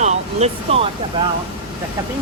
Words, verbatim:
Now let's talk about the cutting